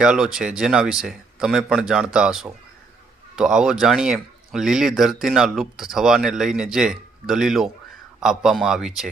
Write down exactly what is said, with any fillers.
ખ્યાલો છે જેના વિશે તમે પણ જાણતા હશો. તો આવો જાણીએ લીલી ધરતીના લુપ્ત થવાને લઈને જે દલીલો આપવામાં આવી છે.